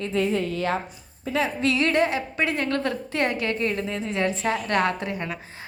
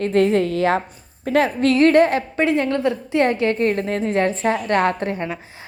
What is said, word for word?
ഇത് ചെയ്യാം. പിന്നെ വീട് എപ്പോഴും ഞങ്ങൾ വൃത്തിയാക്കിയൊക്കെ ഇടുന്നതെന്ന് വിചാരിച്ചാൽ രാത്രിയാണ്.